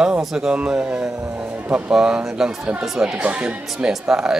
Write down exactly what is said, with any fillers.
Og så kan eh, pappa Langstrømpe svare tilbake. Smestad er